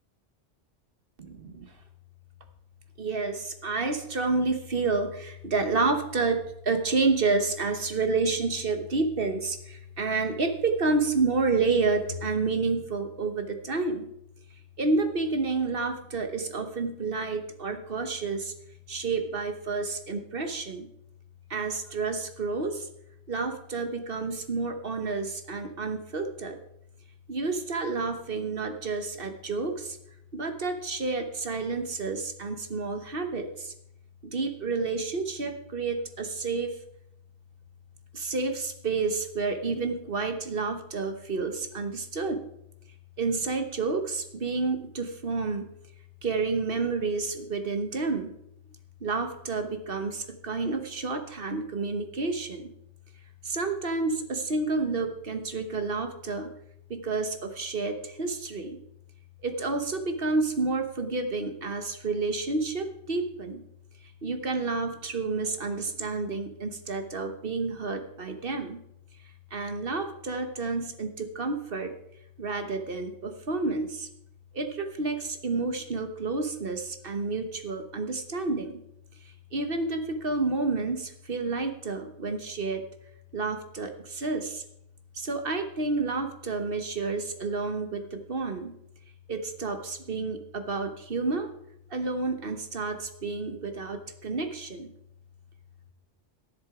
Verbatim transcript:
Yes, I strongly feel that laughter uh, changes as relationship deepens and it becomes more layered and meaningful over the time. In the beginning, laughter is often polite or cautious, shaped by first impression. As trust grows, laughter becomes more honest and unfiltered. You start laughing not just at jokes, but at shared silences and small habits. Deep relationship create a safe, safe space where even quiet laughter feels understood. Inside jokes being to form, carrying memories within them. Laughter becomes a kind of shorthand communication. Sometimes a single look can trigger laughter because of shared history. It also becomes more forgiving as relationships deepen. You can laugh through misunderstanding instead of being hurt by them. And laughter turns into comfort rather than performance. It reflects emotional closeness and mutual understanding. Even difficult moments feel lighter when shared laughter exists. So I think laughter matures along with the bond. It stops being about humor alone and starts being without connection.